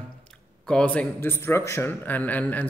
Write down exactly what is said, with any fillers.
causing destruction and, and, and